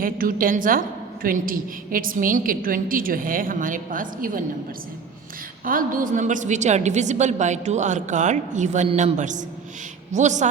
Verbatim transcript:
है to ten tsar twenty, it's mean कि twenty जो है हमारे पास इवन नंबर्स हैं। All those numbers which are divisible by two are called even numbers. वो